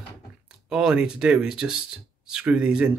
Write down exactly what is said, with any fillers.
all I need to do is just screw these in